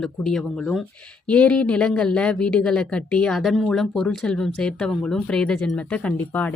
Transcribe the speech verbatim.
கூடியவங்களும், ஏரி நிலங்களில் வீடுகளை கட்டி அதன் மூலம் பொருள் செல்வம் சேர்த்தவங்களும் பிரேத ஜென்மத்தை கண்டிப்பாக